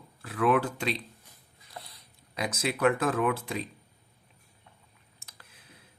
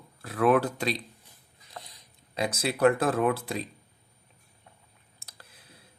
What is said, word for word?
root three, x equal to root three.